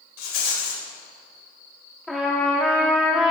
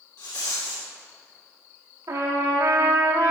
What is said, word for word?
(no speech)